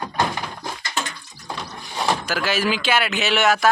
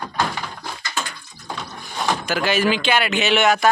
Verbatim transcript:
तर गाईज मी कॅरेट घ्यायलोय आता.